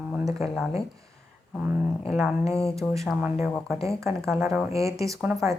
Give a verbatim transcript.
ముందుకెళ్ళాలి. ఇలా అన్నీ చూసామండి ఒక్కొక్కటి. కానీ కలర్ ఏది తీసుకున్నా ఫైవ్